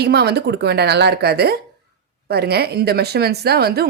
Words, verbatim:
அதிகமாக வந்து கொடுக்க வேண்டாம், நல்லா இருக்காது. பாருங்கள், இந்த மெஷர்மெண்ட்ஸ் தான் வந்து